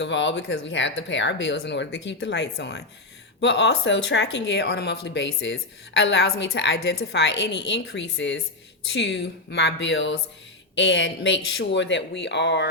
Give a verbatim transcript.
of all, because we have to pay our bills in order to keep the lights on. But also tracking it on a monthly basis allows me to identify any increases to my bills and make sure that we are